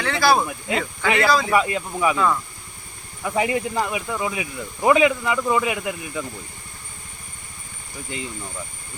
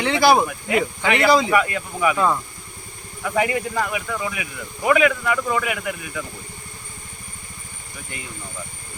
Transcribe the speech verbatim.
ആ സൈഡിൽ വെച്ചിരുന്ന എടുത്ത് റോഡിലെടുത്തത് റോഡിലെടുത്ത് നടുക്ക് റോഡിലെടുത്ത് എറിഞ്ഞിട്ട് അങ്ങ് പോയി ചെയ്യുന്നു.